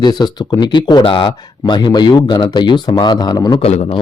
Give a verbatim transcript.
దేశస్థునికి కూడా మహిమయు ఘనతయు సమాధానమును కలుగును.